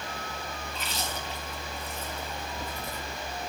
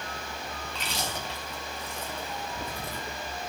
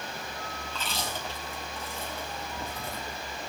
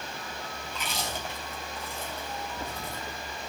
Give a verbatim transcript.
(no speech)